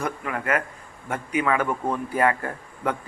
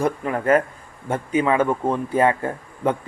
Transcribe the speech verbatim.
ಹೊತ್ತಿನೊಳಗೆ ಭಕ್ತಿ ಮಾಡಬೇಕು ಅಂತ ಯಾಕೆ ಭಕ್ತಿ